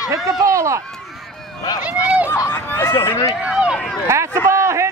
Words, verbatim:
Pick the ball up. Let's go, Henry. Pass the ball, Henry.